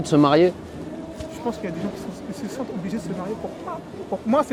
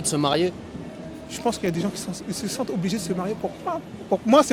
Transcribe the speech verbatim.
Se marier? Je pense qu'il y a des gens qui, sont, qui se sentent obligés de se marier. Pour, pour moi, c'est